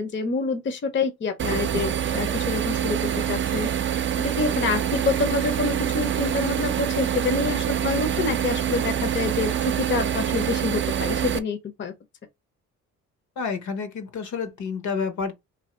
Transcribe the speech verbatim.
যে মূল উদ্দেশ্যটাই কি আপনার যে আ কিছু যখন শুরু করতে চাচ্ছেন, এটা কি মানে আত্মিকগতভাবে কোন কিছু চিন্তা-ভাবনা করছেন সেটা নিয়ে আসলে ভয় হচ্ছে নাকি আসলে দেখা যায় যে ঝুঁকিটা আসলে বেশি হতে পারে সেটা নিয়ে একটু ভয় হচ্ছে? না এখানে কিন্তু আসলে তিন টা ব্যাপার